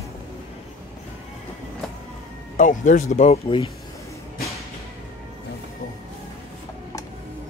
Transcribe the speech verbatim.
Oh, there's the boat, Lee.